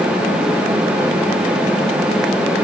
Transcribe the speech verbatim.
(no speech)